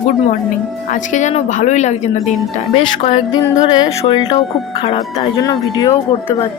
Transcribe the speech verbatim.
Good morning. আজকে যেন ভালোই লাগছে না দিনটা, বেশ কয়েকদিন ধরে শরীরটাও খুব খারাপ, তাই জন্য ভিডিওও করতে পারছি